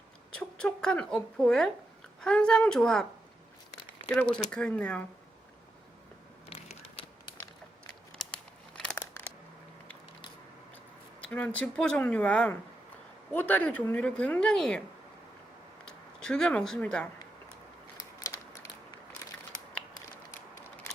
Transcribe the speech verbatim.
촉촉한 어포의 환상조합이라고 적혀있네요. 이런 지포 종류와 꼬다리 종류를 굉장히 즐겨 먹습니다.